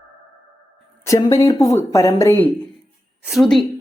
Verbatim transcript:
ചെമ്പനീർപ്പൂവ് പരമ്പരയിൽ ശ്രുതി